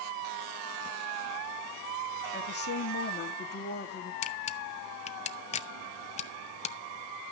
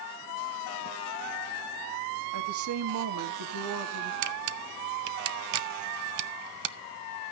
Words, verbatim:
At the same moment, the duality